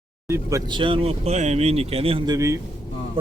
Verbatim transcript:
ਬੱਚਿਆਂ ਨੂੰ ਆਪਾਂ ਐਵੇਂ ਨਹੀਂ ਕਹਿੰਦੇ ਹੁੰਦੇ ਵੀ